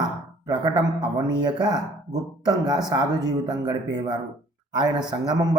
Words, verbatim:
ప్రకటం అవనీయక గుప్తంగా సాధు జీవితం గడిపేవారు. ఆయన సంగమం